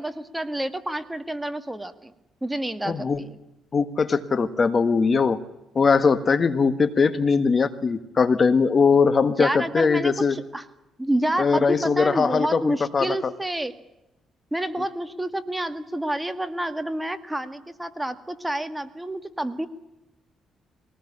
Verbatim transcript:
बस उसके बाद लेटो, पांच मिनट के अंदर मैं सो जाती हूँ, मुझे नींद आ वो भूख जाती है। भूख का चक्कर होता है बाबू, ये वो वो ऐसा होता है कि भूखे पेट नींद नहीं आती काफी टाइम में। और हम क्या यार करते अगर हैं, मैंने जैसे कुछ, यार अभी राइस पता है वगैरह, हाँ, हल्का बहुत फुल्का खाना मुश्किल खा। से, मैंने बहुत मुश्किल से अपनी आदत सुधारी है, वरना अगर मैं खाने के साथ रात को चाय ना पीऊं मुझे तब भी